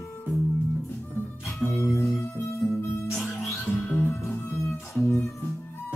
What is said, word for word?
(no speech)